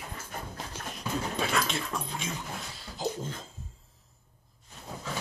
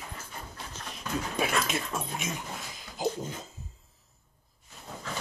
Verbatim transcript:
You better get on you. Oh.